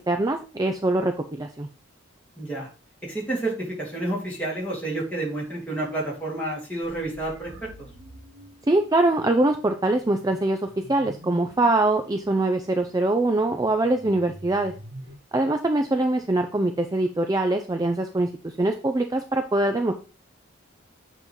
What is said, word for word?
externas, es solo recopilación. Ya. ¿Existen certificaciones oficiales o sellos que demuestren que una plataforma ha sido revisada por expertos? Sí, claro, algunos portales muestran sellos oficiales como FAO, ISO nueve mil uno o avales de universidades. Además, también suelen mencionar comités editoriales o alianzas con instituciones públicas para poder demostrar